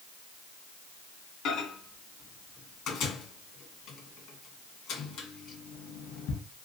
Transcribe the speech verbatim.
(no speech)